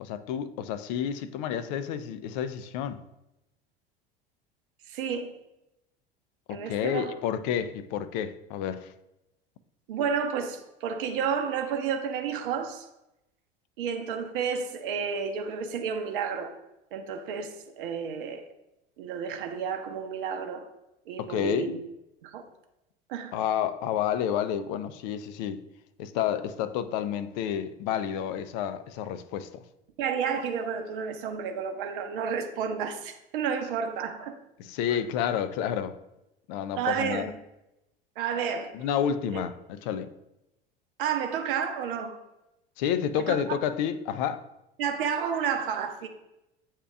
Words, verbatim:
O sea, tú, o sea, sí, sí tomarías esa, deci- esa decisión. Sí, en Ok, este ¿y momento. por qué? ¿Y por qué? A ver. Bueno, pues porque yo no he podido tener hijos y entonces eh, yo creo que sería un milagro. Entonces eh, lo dejaría como un milagro y Ok. no mi hijo. Ah, ah, vale, vale. Bueno, sí, sí, sí. Está, está totalmente válido esa, esa respuesta. ¿Qué haría aquí? Bueno, tú no eres hombre, con lo cual no, no respondas, no importa. Sí, claro, claro. No, no A pasa nada. ver, a ver. Una última, échale. Ah, ¿me toca o no? Sí, te ¿Me toca, te toca? toca a ti. Ajá. Ya te hago una fácil.